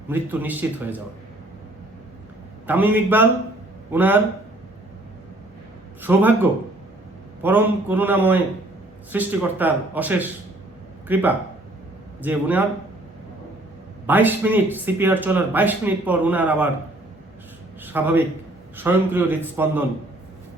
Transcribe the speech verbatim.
মৃত্যু নিশ্চিত হয়ে যাওয়া। তামিম ইকবাল ওনার সৌভাগ্য, পরম করুণাময় সৃষ্টিকর্তার অশেষ কৃপা যে ওনার বাইশ মিনিট সিপিআর চলার বাইশ মিনিট পর ওনার আবার স্বাভাবিক স্বয়ংক্রিয় হৃদস্পন্দন